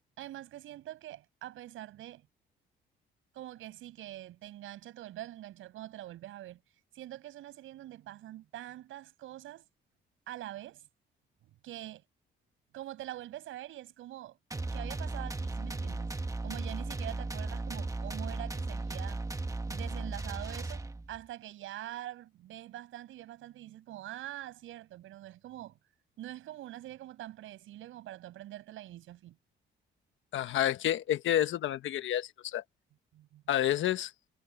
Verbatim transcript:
Además que siento que a pesar de como que sí, que te engancha, te vuelve a enganchar cuando te la vuelves a ver, siento que es una serie en donde pasan tantas cosas a la vez que como te la vuelves a ver y es como, ¿qué había pasado aquí? ¿Sí me entiendes? Como ya ni siquiera te acuerdas como cómo era que se había desenlazado eso, hasta que ya ves bastante y ves bastante y dices como, ah, cierto, pero no es como, no es como una serie como tan predecible como para tú aprendértela de inicio a fin. Ajá, es que, es que de eso también te quería decir, o sea, a veces.